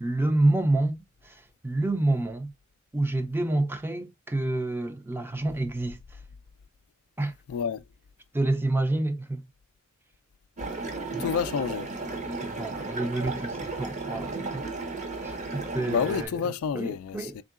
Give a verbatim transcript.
le moment, le moment où j'ai démontré que l'argent existe. Ouais, Je te laisse imaginer. tout va changer. Bon, je vais le faire. Bon, voilà. Bah oui, tout va C'est- changer. Oui, oui. C'est